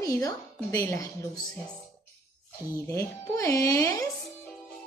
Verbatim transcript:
de las luces. Y después